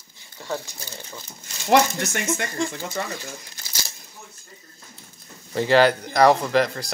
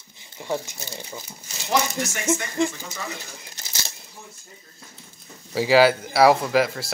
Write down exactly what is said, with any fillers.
God damn. What? This thing's Snickers. Like, what's wrong with that? We got alphabet for some.